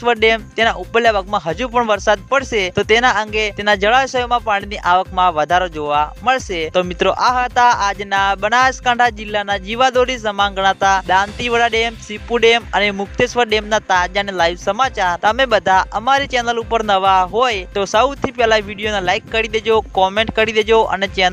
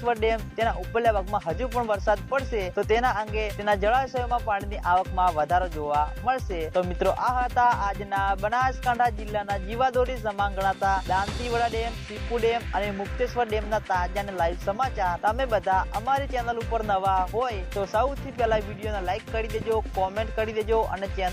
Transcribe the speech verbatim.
સત્વર dam તેના ઉપરલા ભાગમાં હજુ પણ વરસાદ પડશે તો તેના અંગે તેના જળાશયોમાં પાણીની આવકમાં વધારો જોવા મળશે। તો મિત્રો આ હતા આજના બનાસકાંઠા જિલ્લાના જીવાદોરી સમાન ગણાતા દાંતીવાડા ડેમ, સીપુ ડેમ અને મુક્તેશ્વર ડેમના તાજા અને લાઈવ સમાચાર। તમે બધા અમારી ચેનલ ઉપર નવા હોય તો સૌથી પહેલા વિડીયોને લાઈક કરી દેજો, કોમેન્ટ કરી દેજો અને ચેનલ